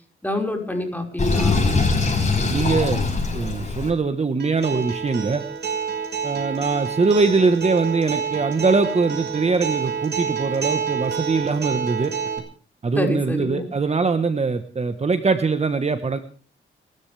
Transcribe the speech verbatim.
Download பண்ணி பார்ப்பீங்களா? நீங்க ம் சொன்னது வந்து உண்மையான ஒரு விஷயங்க. அ நான் சிறு வயதிலிருந்தே வந்து எனக்கு அந்த அளவுக்கு வந்து திரையரங்குக்கு கூட்டிட்டு போற அளவுக்கு வசதி இல்லாம இருந்தது. அது சரி, ஒண்ணு இருந்தது. சரிங்க. அதனால வந்து இந்த த தொலைக்காட்சியில தான் நெறைய படம்